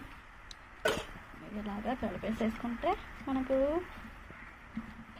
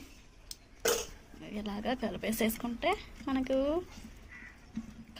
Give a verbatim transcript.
ఇలాగా కలిపేసేసుకుంటే మనకు